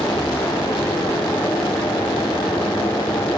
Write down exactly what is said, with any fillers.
(no speech)